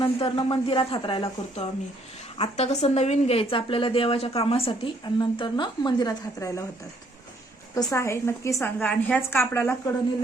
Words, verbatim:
नंतर ना मंदिरात हातरायला करतो आम्ही. आता कसं नवीन घ्यायचं आपल्याला देवाच्या कामासाठी आणि नंतर ना मंदिरात हातरायला होतात. कसं आहे नक्की सांगा. आणि ह्याच कापडाला कडणी